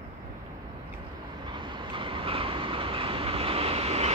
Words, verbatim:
(no speech)